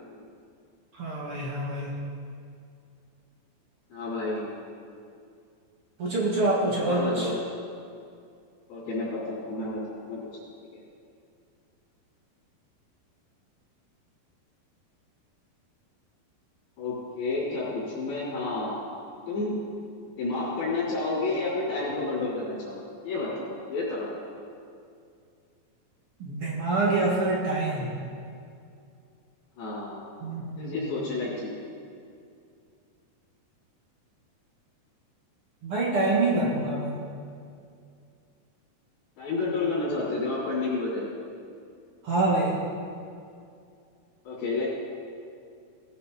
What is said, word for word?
हाँ भाई, हाँ भाई। हाँ भाई। पूछो पूछो, आप पूछो और कुछ। ओके मैं बताता हूँ, मैं बताता हूँ, मैं पूछता हूँ, ठीक है। ओके क्या पूछूं मैं, हाँ। तुम दिमाग पढ़ना चाहोगे या फिर टाइम को कंट्रोल करना चाहोगे, ये बताओ, ये थोड़ा बताओ। दिमाग या फिर टाइम? हाँ, ये सोचने लायक चीज है। भाई टाइम ही करूंगा मैं। टाइम कंट्रोल करना चाहते हो दिमाग पढ़ने की बजाय? हाँ भाई। ओके।